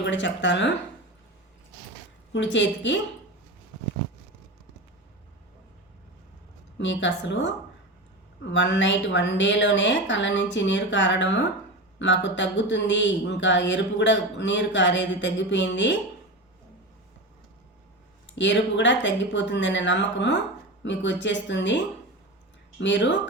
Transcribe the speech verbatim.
కూడా చెప్తాను. కుడి చేతికి మీకు అసలు వన్ నైట్ వన్ డేలోనే కళ్ళ నుంచి నీరు కారడము మాకు తగ్గుతుంది. ఇంకా ఎరుపు కూడా నీరు కారేది తగ్గిపోయింది, ఎరుపు కూడా తగ్గిపోతుంది అనే నమ్మకము మీకు వచ్చేస్తుంది. మీరు